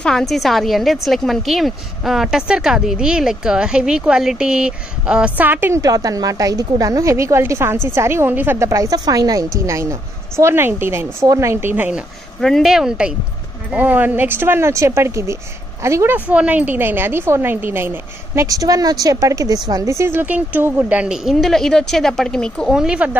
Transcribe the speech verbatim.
Fancy sorry అండి. It's like మనకి టస్సర్ కాదు, ఇది like heavy quality satin cloth అనమాట. ఇది కూడాను heavy quality fancy sorry only for the price of five ninety nine four ninety nine four ninety nine రెండే ఉంటాయి. నెక్స్ట్ వన్ వచ్చేప్పటికి ఇది అది కూడా ఫోర్ నైన్టీ నైన్ అది four ninety nine next one వచ్చేప్పటికి this one this is looking too good అండి. ఇందులో ఇది వచ్చేటప్పటికి మీకు ఓన్లీ ఫర్ ద